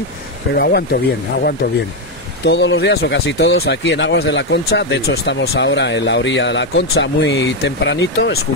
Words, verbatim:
pero aguanto bien, aguanto bien. Todos los días o casi todos aquí en Aguas de la Concha, de hecho estamos ahora en la orilla de la Concha muy tempranito, escuchando